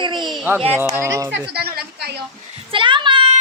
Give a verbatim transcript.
Ah, yes, talagang sa Sudan, lagi kayo. Salamat!